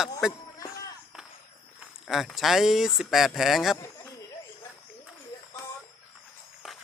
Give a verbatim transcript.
ไปอ่ะใช้สิบแปดแผงครับ